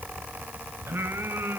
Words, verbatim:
Hmm.